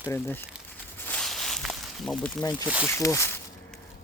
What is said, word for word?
три десь. Мабуть, менше пішло